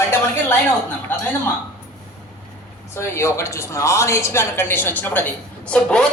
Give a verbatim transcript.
అంటే మనకి లైన్ అవుతుంది అనమాట. అర్థమైందమ్మా? సో ఈ ఒకటి చూసుకున్నాం. ఆన్ హెచ్పి అనే కండిషన్ వచ్చినప్పుడు అది. So both